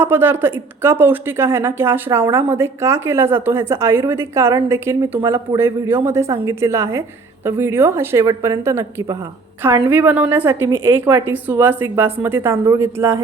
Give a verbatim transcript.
हा पदार्थ इतका पौष्टिक आहे ना की हा श्रावणामध्ये का केला जातो ह्याचं आयुर्वेदिक कारण देखील मी तुम्हाला पुढे व्हिडिओमध्ये सांगितलेलं आहे, तर व्हिडिओ हा शेवटपर्यंत नक्की पहा। खांडवी बनवण्यासाठी मी एक वाटी सुवासिक बासमती तांदूळ घेतला आहे।